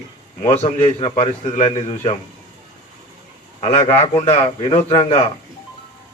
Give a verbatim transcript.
మోసం చేసిన పరిస్థితులన్నీ చూసాం. అలా కాకుండా వినూత్నంగా